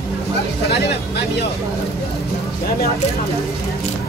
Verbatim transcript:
Sekali, Mak. Mak, biar. Mak, ambil apa?